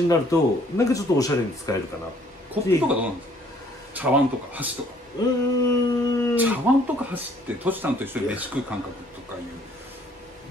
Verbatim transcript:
になるとなんかちょっとおしゃれに使えるかな。コップとかどうなんですか？茶碗とか箸とか。うーん、茶碗とか箸ってトシさんと一緒に飯食う感覚とかいう